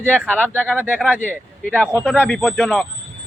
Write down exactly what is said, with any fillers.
যে খারাপ জায়গাটা দেখা যায় এটা কতটা বিপজ্জনক